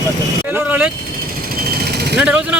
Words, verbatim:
నెల్లూరు నిన్నటి రోజున